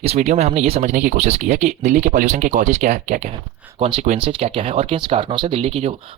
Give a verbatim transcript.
इस वीडियो में हमने ये समझने की कोशिश की है कि दिल्ली के पॉल्यूशन के कॉजेज क्या है क्या क्या है कॉन्सिक्वेंसेज क्या क्या है और किस कारणों से दिल्ली की जो